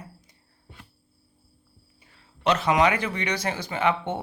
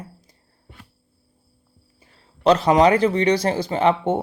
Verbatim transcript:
और हमारे जो वीडियोस हैं उसमें आपको